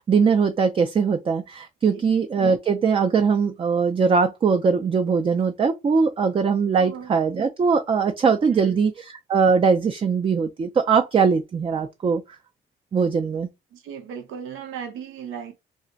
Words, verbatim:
Dinner होता है, कैसे होता है? क्योंकि अ, कहते हैं अगर हम अ, जो रात को अगर जो भोजन होता है वो अगर हम लाइट खाया जाए तो अ, अच्छा होता है जल्दी अ, डाइजेशन भी होती है। तो आप क्या लेती हैं रात को भोजन में? जी, बिल्कुल ना मैं भी लाइट